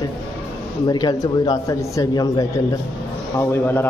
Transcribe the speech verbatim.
मेरे ख्याल से वही रास्ता जिससे अभी हम गए थे अंदर। हाँ वही वाला